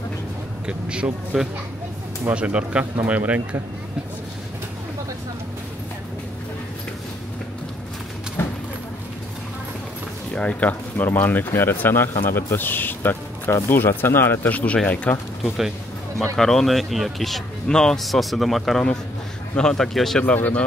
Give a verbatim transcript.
Ketchupy. Uważaj, Dorka, na moją rękę. Jajka w normalnych w miarę cenach, a nawet dość taka duża cena, ale też duże jajka. Tutaj makarony i jakieś, no, sosy do makaronów. No, takie osiedlowe, no.